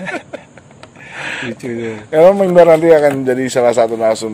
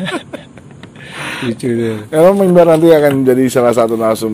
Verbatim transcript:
Lucu deh. Emang Mimbar nanti akan jadi salah satu narasumber